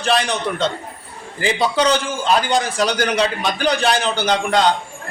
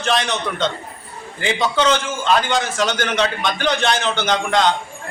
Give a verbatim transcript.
Join అవుతుంటారు. రేపు ఒక్క రోజు ఆదివారం సెలవు దినం కాబట్టి మధ్యలో జాయిన్ అవటం కాకుండా